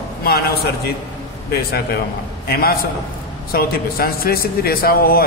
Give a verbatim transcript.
માનવ સર્જિત રેસા કહેવામાં આવે. એમાં સૌથી સંશ્લેષિત રેસાઓ હોય